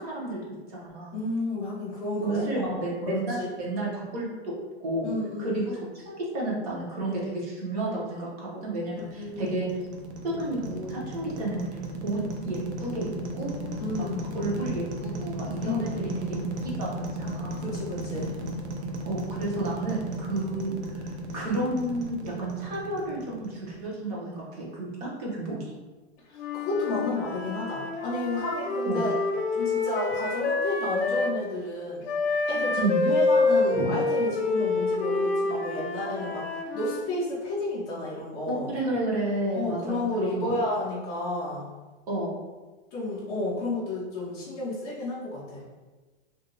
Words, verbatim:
사람들도 있잖아. 음 하긴 그건 옷을 그래. 막 맨 맨날 그렇지. 맨날 바꿀 것도 없고 그리고 음음음. 사춘기 때는 나는 그런 게 되게 중요하다고 생각하거든. 왜냐면 되게 음. 쫓겨다니고 사춘기 때는 옷 예쁘게 입고 막 음. 얼굴 예쁘고 막 이런 애들이 음. 되게 인기가 많잖아. 그치, 그치. 어 그래서 나는 그 그런 약간 차별을 좀 줄여준다고 생각해 그 학교 교복이. 그것도 맞는 말이긴 하다. 아니 하긴 어. 근데 좀 진짜 가정 형편이 안 좋은 애들은 애들 지금 음. 유행하는 뭐 아이템이 지금은 뭔지 모르겠지만 뭐 옛날에는 막 노스페이스 패딩 있잖아 이런 어 거. 그래, 그래, 그래. 어 맞아. 그런 걸 그런 거. 입어야 하니까 어. 좀 어 그런 것도 좀 신경이 쓰이긴 할 것 같아.